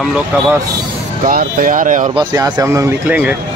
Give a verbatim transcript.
हम लोग का बस कार तैयार है और बस यहाँ से हम लोग निकलेंगे।